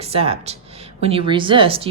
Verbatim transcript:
accept. When you resist,